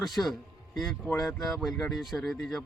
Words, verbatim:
वर्ष हे कोळ्यातल्या बैलगाडी शर्यतीच्या